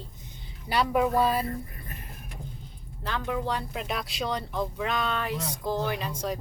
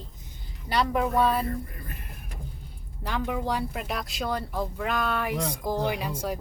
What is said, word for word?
Number one, number one production of rice, corn, and soybean.